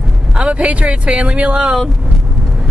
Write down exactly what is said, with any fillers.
I'm a Patriots fan, leave me alone.